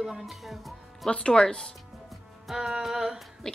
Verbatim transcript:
One and two. What stores? Uh, like